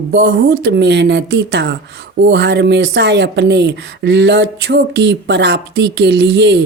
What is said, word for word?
बहुत मेहनती था। वो हमेशा अपने लक्ष्यों की प्राप्ति के लिए